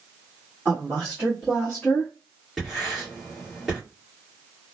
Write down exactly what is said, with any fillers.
A mustard plaster?